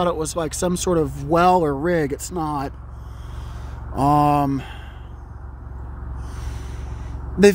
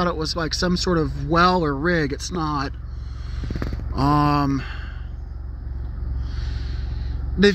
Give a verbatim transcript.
it was like some sort of well or rig. It's not. Um,